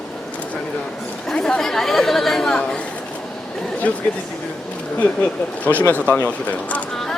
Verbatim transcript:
감사합니다. 감사합니다. 気をつけていってくれる。 조심해서 다녀오시래요.